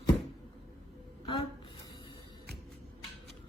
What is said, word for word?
Hop.